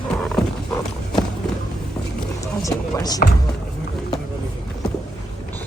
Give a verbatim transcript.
હજી ઉપર છે.